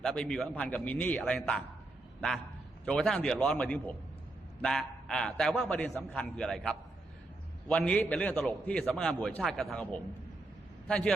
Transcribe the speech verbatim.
แล้วไปมีความสัมพันธ์กับมินนี่อะไรต่างๆนะจนกระทั่งเดือดร้อนมาถึงผมนะอ่าแต่ว่าประเด็นสำคัญคืออะไรครับวันนี้เป็นเรื่องตลกที่สำนักงานตำรวจแห่งชาติกระทำกับผมท่านเชื่อ